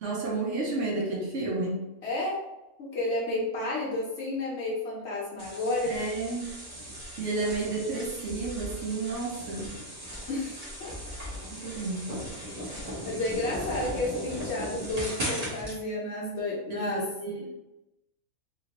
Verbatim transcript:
Nossa, eu morria de medo daquele filme. Porque ele é meio pálido assim, né? Meio fantasmagórico. É, e ele é meio depressivo, assim, nossa. Mas é engraçado que esse penteado todo que ele fazia nas, doi- nas Ele